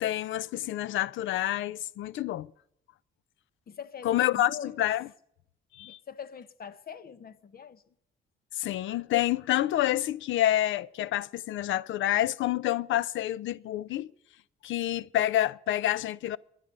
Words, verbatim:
tem umas piscinas naturais, muito bom. E você fez Como eu gosto de praia. Você fez muitos passeios nessa viagem? Sim, tem tanto esse que é, que é para as piscinas naturais, como tem um passeio de buggy que pega, pega a gente lá